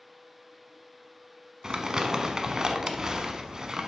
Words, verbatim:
(no speech)